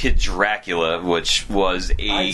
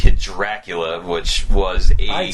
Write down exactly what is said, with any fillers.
Kid Dracula, which was a... I